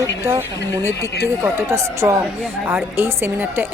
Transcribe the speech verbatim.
একটা মনের দিক থেকে কতটা স্ট্রং, আর এই সেমিনারটা